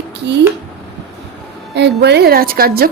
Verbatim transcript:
কি একবারে রাজকার্য